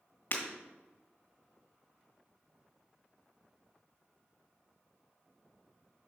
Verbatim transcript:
(no speech)